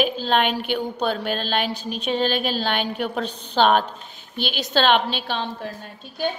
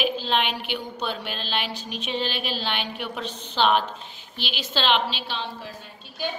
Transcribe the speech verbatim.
Line के ऊपर, मेरा लाइन से नीचे चले गए, लाइन के ऊपर सात, ये इस तरह आपने काम करना है, ठीक है।